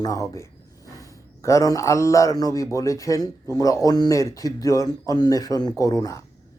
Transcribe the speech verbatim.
না হবে। কারণ আল্লাহর নবী বলেছেন, তোমরা অন্যের ছিদ্র অন্বেষণ করো না।